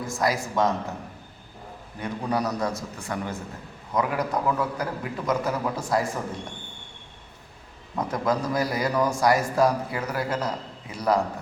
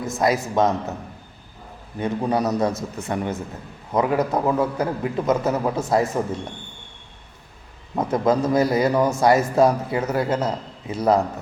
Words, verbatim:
ಸಾಯಿಸಿ ಬಾ ಅಂತ ನಿರ್ಗುಣಾನಂದ ಅನಿಸುತ್ತೆ ಸನ್ನಿವೇಶತೆ. ಹೊರಗಡೆ ತೊಗೊಂಡು ಹೋಗ್ತಾನೆ, ಬಿಟ್ಟು ಬರ್ತಾನೆ, ಬಟ್ ಸಾಯಿಸೋದಿಲ್ಲ. ಮತ್ತು ಬಂದ ಮೇಲೆ ಏನೋ ಸಾಯಿಸ್ತಾ ಅಂತ ಕೇಳಿದ್ರೆ ಗನ ಇಲ್ಲ ಅಂತ.